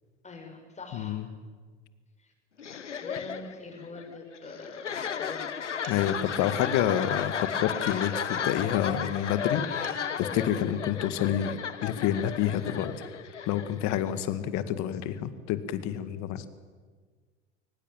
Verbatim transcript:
أيوه صح. إمم. رمضان الأخير هو ال ال القوي. أيوه، طب لو حاجة فكرتِ إن أنتِ تبدئيها من بدري، تفتكري كان ممكن توصلي لفين بيها دلوقتي؟ لو كان في حاجة مثلًا رجعتِ تغيّريها، تبتديها من زمان.